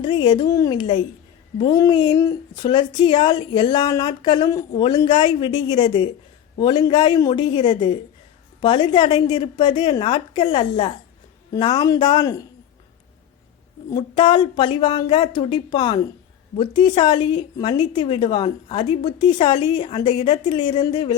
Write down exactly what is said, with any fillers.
என்று எதுவும் இல்லை. பூமியின் சுழற்சியால் எல்லா நாட்களும் ஒழுங்காய் விடுகிறது, ஒழுங்காய் முடிகிறது. பழுதடைந்திருப்பது நாட்கள் அல்ல, நாம் தான். முட்டாள் பழிவாங்க துடிப்பான், புத்திசாலி மன்னித்து விடுவான். அதிபுத்திசாலி அந்த இடத்திலிருந்து